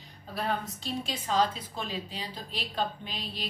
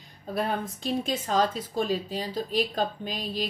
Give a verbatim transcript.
अगर हम स्किन के साथ इसको लेते हैं तो एक कप में ये